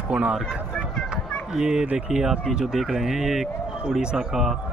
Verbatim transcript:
कोणार्क। ये देखिए आप ये जो देख रहे हैं ये उड़ीसा का